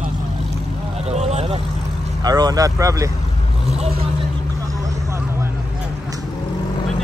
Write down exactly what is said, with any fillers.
Around that probably.